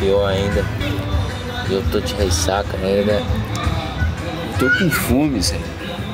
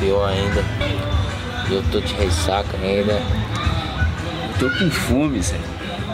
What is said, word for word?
Pior ainda. Eu tô de ressaca ainda. Tô com fome, Zé.